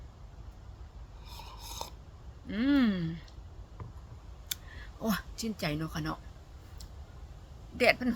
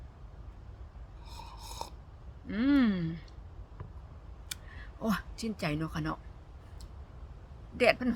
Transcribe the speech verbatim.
อืมโอ้ชื่นใจเนาะค่ะเนาะแดดมัน